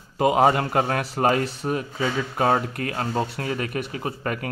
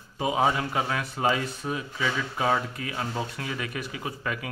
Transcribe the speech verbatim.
तो आज हम कर रहे हैं स्लाइस क्रेडिट कार्ड की अनबॉक्सिंग। ये देखिए इसकी कुछ पैकिंग